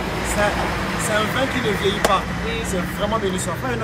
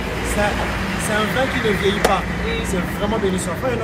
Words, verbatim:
C'est un vin qui ne vieillit pas. Oui. C'est vraiment béni sur feuille.